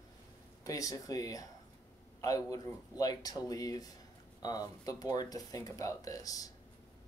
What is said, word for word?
basically, I would like to leave um, the board to think about this.